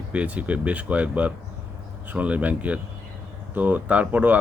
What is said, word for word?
পেয়েছি বেশ কয়েকবার সোনালী ব্যাংকের। তো তারপরেও